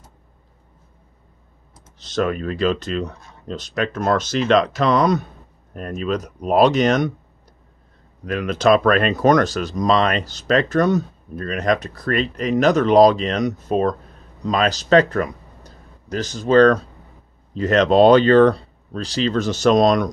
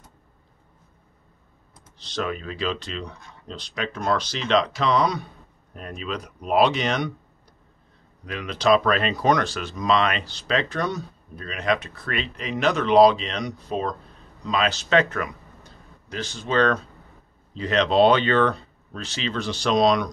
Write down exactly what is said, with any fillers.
So you would go to you know, spectrum R C dot com and you would log in. Then in the top right hand corner it says My Spectrum. You're going to have to create another login for My Spectrum. This is where you have all your receivers and so on